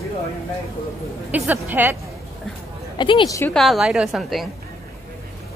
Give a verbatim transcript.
It's a pet. I think it's Shuka light or something.